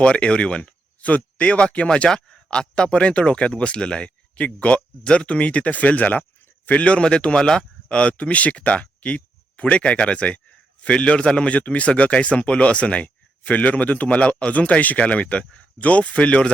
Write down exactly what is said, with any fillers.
For everyone. So ते वाक्य माझ्या आत्तापर्यंत डोक्यात बसलेलं आहे की गॉ जर तुम्ही तिथे फेल झाला, फेल्युअरमध्ये तुम्हाला तुम्ही शिकता की पुढे काय करायचं आहे. फेल्युअर झालं म्हणजे तुम्ही सगळं काही संपवलं असं नाही. फेल्युअरमधून तुम्हाला अजून काही शिकायला मिळतं. जो फेल्युअर